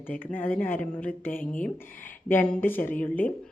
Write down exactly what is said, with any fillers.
അതിന് അരമുറി തേങ്ങയും രണ്ട് ചെറിയുള്ളിയും